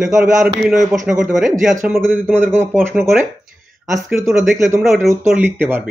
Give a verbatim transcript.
করবে আর বিভিন্ন প্রশ্ন করতে পারে। জিহাদ সম্পর্কে যদি তোমাদের কোনো প্রশ্ন করে আজকের তোমরা দেখলে তোমরা ওটার উত্তর লিখতে পারবে।